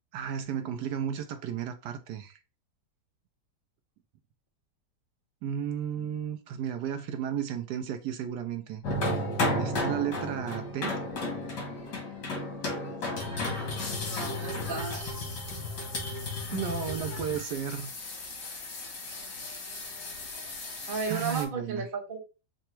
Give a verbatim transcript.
Ah, es que me complica mucho esta primera parte. Mm, pues mira, voy a afirmar mi sentencia aquí seguramente. ¿Está la letra T? No, no puede ser. A ver, brava Ay, porque bueno. le falta.